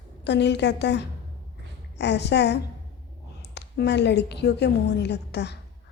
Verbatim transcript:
तो अनिल कहता है ऐसा है मैं लड़कियों के मुँह नहीं लगता,